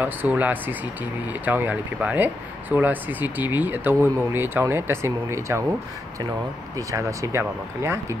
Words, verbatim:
Solar ซี ซี တီ ဗီ အကြောင်းအရာလေးဖြစ်ပါတယ် Solar ซี ซี တီ ဗီ အသုံးဝင်ပုံလေးအကြောင်းနဲ့တက်ဆင်ပုံလေးအကြောင်းကိုကျွန်တော်တည်ချာစွာရှင်းပြပါမှာခင်ဗျာဒီ